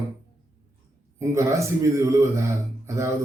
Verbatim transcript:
உங்கள் ராசி மீது விழுவதால், அதாவது